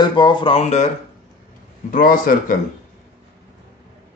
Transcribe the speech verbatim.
Help of rounder, draw a circle.